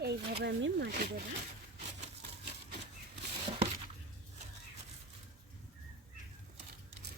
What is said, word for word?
এইভাবে আমি মাটি দেব।